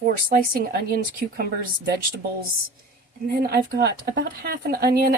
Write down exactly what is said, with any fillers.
for slicing onions, cucumbers, vegetables. And then I've got about half an onion